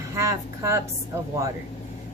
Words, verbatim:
half cups of water.